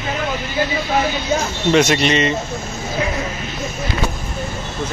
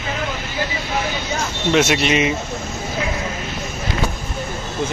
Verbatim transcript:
basically